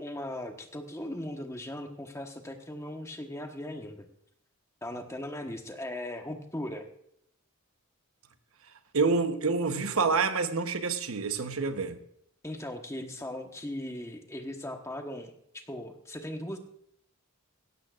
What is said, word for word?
Uma que tá todo mundo elogiando, confesso até que eu não cheguei a ver ainda. Tá na- até na minha lista. É Ruptura. Eu, eu ouvi falar, mas não cheguei a assistir. Esse eu não cheguei a ver. Então, que eles falam que eles apagam. Tipo, você tem duas.